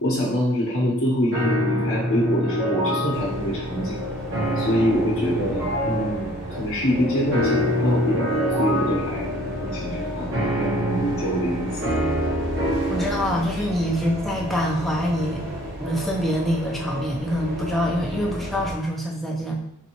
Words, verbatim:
我想到就是他们最后一天离开回国的时候，我就特怕那个场景，所以我会觉得，嗯，可能是一个阶段性的告别，所以我对爱的情绪可能更容易就这意思。我知道了，就是你一直在感怀你们分别的那个场面，你可能不知道，因为因为不知道什么时候下次再见。